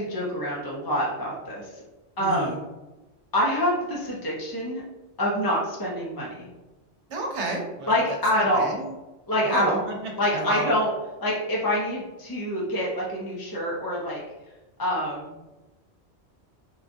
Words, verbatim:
joke around a lot about this. Um, Mhm. I have this addiction of not spending money. Okay, well, Like, that's at something. all. Like, at Oh, all. Like, I wow. don't like, if I need to get, like, a new shirt or, like, um